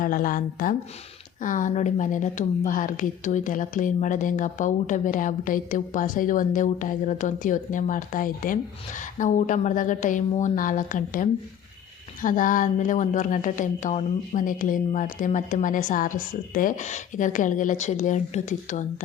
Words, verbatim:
ಹೇಳಲ್ಲ ಅಂತ. ನೋಡಿ ಮನೆಯೆಲ್ಲ ತುಂಬ ಹರಗಿತ್ತು. ಇದೆಲ್ಲ ಕ್ಲೀನ್ ಮಾಡೋದು ಹೆಂಗಪ್ಪ, ಊಟ ಬೇರೆ ಆಗ್ಬಿಟ್ಟೈತೆ, ಉಪವಾಸ ಇದು ಒಂದೇ ಊಟ ಆಗಿರೋದು ಅಂತ ಯೋಚನೆ ಮಾಡ್ತಾಯಿದ್ದೆ. ನಾವು ಊಟ ಮಾಡಿದಾಗ ಟೈಮು ನಾಲ್ಕು ಗಂಟೆ. ಅದಾದಮೇಲೆ ಒಂದೂವರೆ ಗಂಟೆ ಟೈಮ್ ತೊಗೊಂಡು ಮನೆ ಕ್ಲೀನ್ ಮಾಡಿದೆ. ಮತ್ತು ಮನೆ ಸಾರಿಸಿದೆ, ಈಗ ಕೆಳಗೆಲ್ಲ ಚೆಲ್ಲಿ ಅಂಟುತ್ತಿತ್ತು ಅಂತ.